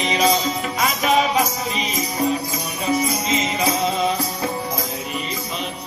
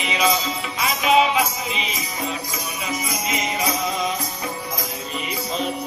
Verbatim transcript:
आज बाँसुरी ढोल सुनेर